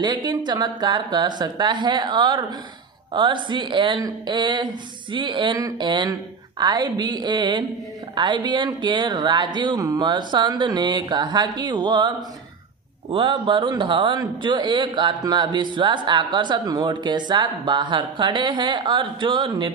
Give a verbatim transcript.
लेकिन चमत्कार कर सकता है। और और C N A C N N I B A I B N के राजीव मसंद ने कहा कि वह वह वरुण धवन जो एक आत्मविश्वास आकर्षक मोड के साथ बाहर खड़े हैं और जो